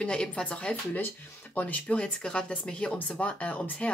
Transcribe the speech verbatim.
bin ja ebenfalls auch hellfühlig und ich spüre jetzt gerade, dass mir hier ums, äh, ums Herz